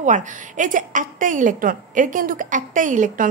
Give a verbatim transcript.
One. এই যে একটাই ইলেকট্রন, এর কিন্তু একটাই ইলেকট্রন